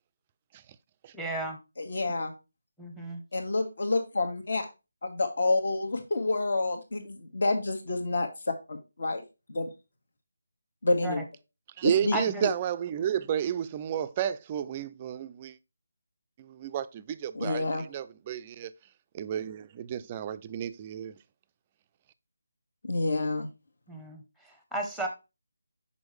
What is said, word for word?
Yeah. Yeah. Mm-hmm. And look look for a map of the old world. That just does not sound right. But, but anyway. Right. Yeah, it didn't just, sound right when you heard it, but it was some more facts to it when we we, we watched the video. But yeah. I, you know, but yeah, it, but yeah, it didn't sound right to me neither. Yeah. Yeah. Yeah. I saw